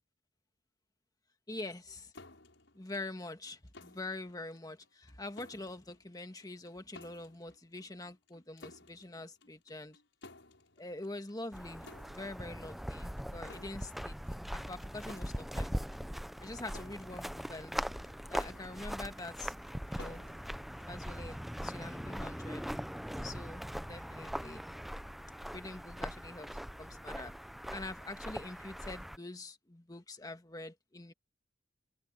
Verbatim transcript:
Yes, very much, very very much. I've watched a lot of documentaries or watched a lot of motivational quote or motivational speech, and uh, it was lovely, very very lovely, but it didn't stick. So I've forgotten most of it. I just had to read one book, and I, I can remember that. You know, that's when it, that's when I'm hundred. So definitely, reading books actually helps you become smarter. And I've actually imputed those books I've read in